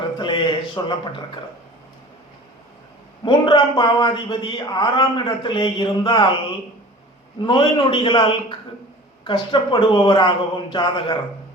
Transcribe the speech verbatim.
சொல்லப்பட்டிருக்கிறது. மூன்றாம் பாவாதிபதி ஆறாம் இடத்திலே இருந்தால் நோய் நொடிகளால் கஷ்டப்படுபவராகவும் ஜாதகர்